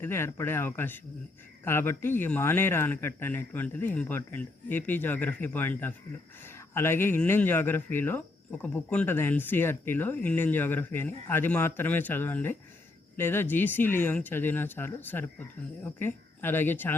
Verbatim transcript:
అనేటువంటిది ఏర్పడే అవకాశం ఉంది. కాబట్టి ఈ మానేరు ఆనకట్ట అనేటువంటిది important AP geography point of వ్యూలో. అలాగే ఇండియన్ జాగ్రఫీలో ఒక బుక్ ఉంటుంది ఎన్సీఆర్టీలో ఇండియన్ జాగ్రఫీ అని, అది మాత్రమే చదవండి, లేదా జీసీ లియోంగ్ చదివినా చాలు సరిపోతుంది. ఓకే, అలాగే